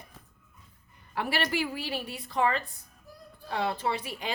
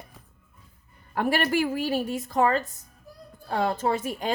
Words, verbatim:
I'm going to be reading these cards uh, towards the end.